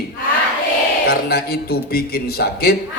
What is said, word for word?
Hati. Karena itu bikin sakit.